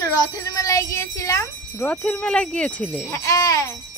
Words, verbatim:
রথের মেলায় গিয়েছিলাম। রথের মেলায় গিয়েছিলে? হ্যাঁ।